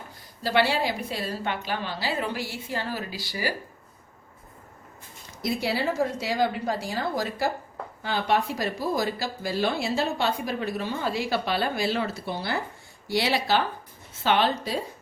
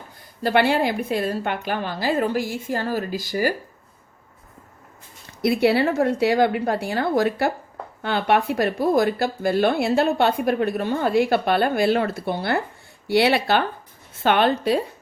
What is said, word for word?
இந்த பணியாரம் எப்படி செய்கிறதுன்னு பார்க்கலாம் வாங்க. இது ரொம்ப ஈஸியான ஒரு டிஷ்ஷு. இதுக்கு என்னென்ன பொருள் தேவை அப்படின்னு பார்த்தீங்கன்னா, ஒரு கப் பாசிப்பருப்பு, ஒரு கப் வெல்லம். எந்த அளவு பாசிப்பருப்பு எடுக்கிறோமோ அதே கப்பால் வெல்லம் எடுத்துக்கோங்க. ஏலக்காய், சால்ட்டு,